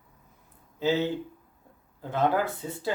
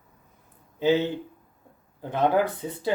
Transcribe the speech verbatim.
এই radar system